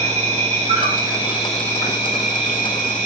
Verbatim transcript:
(no speech)